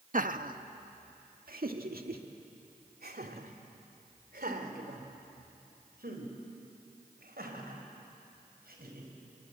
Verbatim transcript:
Hmm.